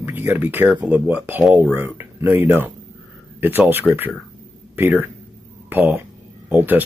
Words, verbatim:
You got to be careful of what Paul wrote. No, you don't. It's all Scripture. Peter, Paul, Old Testament.